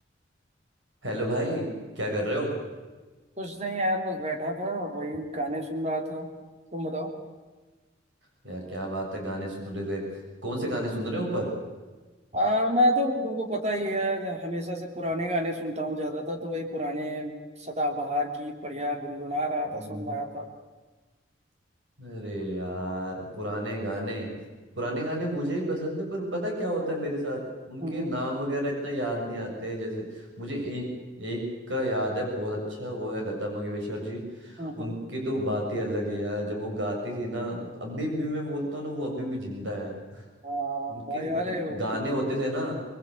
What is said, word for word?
Hello भाई, क्या कर रहे हो? कुछ नहीं यार, बस बैठा था। वही गाने सुन रहा था। तुम बताओ। यार क्या बात है, गाने सुन रहे थे? कौन से गाने सुन रहे हो पर? आ, मैं तो तुमको पता ही है, हमेशा से पुराने गाने सुनता हूँ ज्यादातर। तो वही पुराने सदाबहार की बढ़िया गुनगुना रहा था, सुन रहा था। अरे यार, पुराने गाने। पुराने गाने मुझे ही पसंद है, पर पता क्या होता है मेरे साथ? उनके हम्म। नाम वगैरह इतना याद नहीं आते। जैसे मुझे एक एक का याद है बहुत अच्छा, वो है लता मंगेशकर जी। हम्म। उनकी तो बात ही अलग है यार, जब वो गाती थी ना। अभी भी मैं बोलता हूँ ना, वो अभी भी जिंदा है। हाँ उनके भाई, अरे गाने होते थे ना।